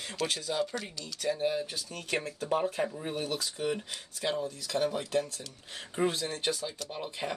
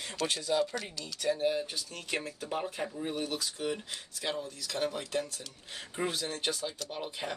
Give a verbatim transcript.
which is uh, pretty neat and uh, just neat gimmick. The bottle cap really looks good. It's got all these kind of like dents and grooves in it, just like the bottle cap.